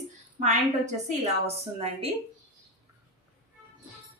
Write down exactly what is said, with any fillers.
మా ఇంటి వచ్చేసి ఇలా వస్తుందండి.